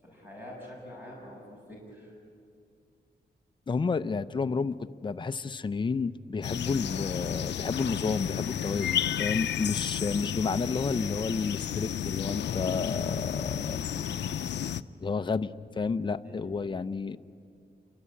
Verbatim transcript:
في الحياة بشكل عام أو في الفكر. هم يعني طول عمرهم كنت بحس الصينيين بيحبوا ال- بيحبوا النظام، بيحبوا التوازن، فاهم؟ مش مش بمعنى اللي هو اللي هو الستريكت اللي هو انت اللي هو غبي، فاهم؟ لا، هو يعني